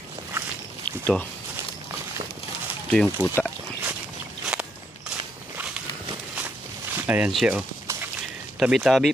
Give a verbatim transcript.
Ito. Ito yung puta. Ayan siya oh. Tabi-tabi